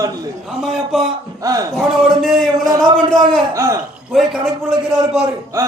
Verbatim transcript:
ஆமா அப்பா போன உடனே இவங்க என்ன பண்றாங்க போய் கணக்கு பிள்ளைக்கிறாரு பாரு.